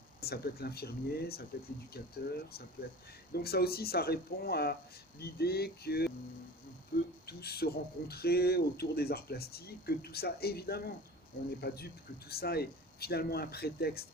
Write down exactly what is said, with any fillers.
Ça peut être l'infirmier, ça peut être l'éducateur, ça peut être... Donc ça aussi, ça répond à l'idée qu'on peut tous se rencontrer autour des arts plastiques, que tout ça, évidemment, on n'est pas dupe, que tout ça est finalement un prétexte